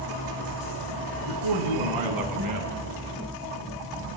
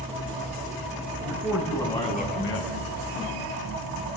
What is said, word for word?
You're going to an island, man.